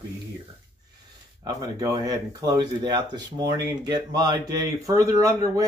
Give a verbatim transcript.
be here. I'm going to go ahead and close it out this morning and get my day further underway.